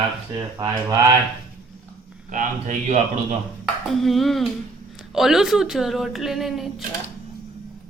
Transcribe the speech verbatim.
આપશે ભાઈ ભાઈ કામ થઈ ગયું આપણું તો. હમ ઓલું શું છે? રોટલી ને નીચે